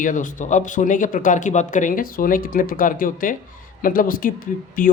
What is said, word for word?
ठीक है दोस्तों, अब सोने के प्रकार की बात करेंगे। सोने कितने प्रकार के होते हैं, मतलब उसकी पी